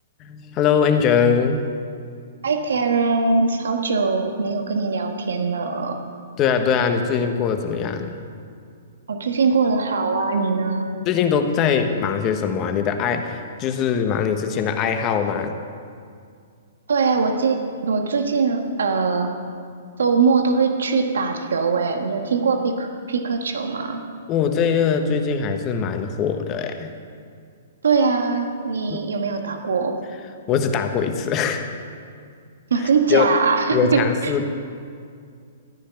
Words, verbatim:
Hello Angel，嗨，Terence，好久没有跟你聊天了。对啊对啊，你最近过得怎么样？我最近过得好啊，你呢？最近都在忙些什么啊？你的爱就是忙你之前的爱好吗？对啊，我最我最近呃周末都会去打球诶，你有听过皮克皮克球吗？我、这个最近还是蛮火的诶，对啊，你有没有打过？我只打过一次，真有假？有尝试，